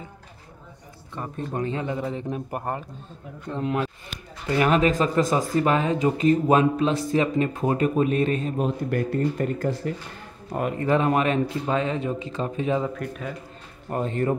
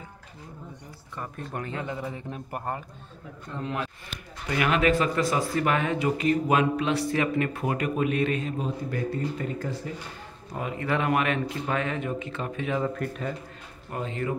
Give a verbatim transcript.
काफ़ी बढ़िया लग रहा है देखने में पहाड़। तो यहाँ देख सकते हैं सस्ती भाई है जो कि वन प्लस से अपने फ़ोटो को ले रहे हैं बहुत ही बेहतरीन तरीक़े से। और इधर हमारे अंकित भाई है जो कि काफ़ी ज़्यादा फिट है और हीरो